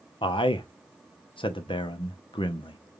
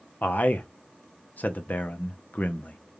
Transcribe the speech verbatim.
"Ay," said the Baron, grimly.